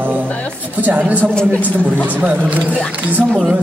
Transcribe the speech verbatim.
기쁘지 않은 선물일지는 모르겠지만 이 선물을